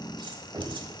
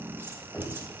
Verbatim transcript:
(no speech)